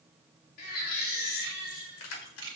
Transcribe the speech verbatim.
(no speech)